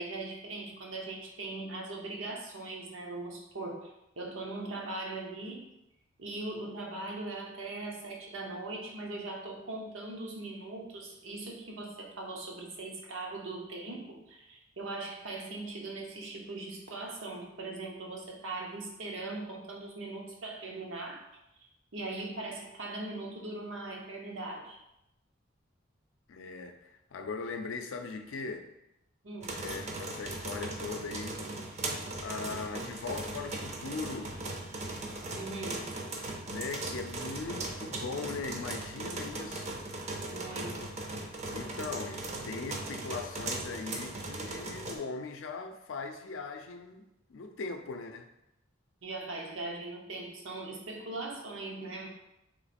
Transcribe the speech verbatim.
Já é diferente quando a gente tem as obrigações, né? Vamos supor, eu estou num trabalho ali e o, o trabalho é até às sete da noite, mas eu já estou contando os minutos. Isso que você falou sobre ser escravo do tempo, eu acho que faz sentido nesses tipos de situação. Por exemplo, você está ali esperando, contando os minutos para terminar, e aí parece que cada minuto dura uma eternidade. É, agora eu lembrei, sabe de quê? Hum. É, essa história toda aí, ah, De Volta para o Futuro, né? Que é muito bom, né? Imagina isso. Então, tem especulações aí que o homem já faz viagem no tempo, né? Já faz viagem no tempo, são especulações, né?